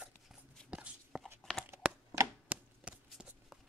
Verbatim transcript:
(no speech)